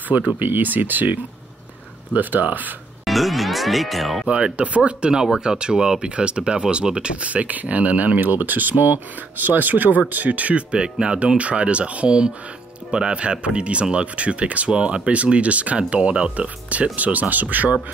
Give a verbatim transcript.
foot would be easy to lift off. Moments later. Alright, the fork did not work out too well because the bevel was a little bit too thick and the enemy a little bit too small. So I switched over to toothpick. Now don't try this at home, but I've had pretty decent luck with toothpick as well. I basically just kind of dulled out the tip so it's not super sharp.